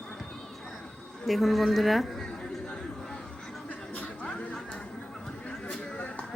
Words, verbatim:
দেখুন বন্ধুরা,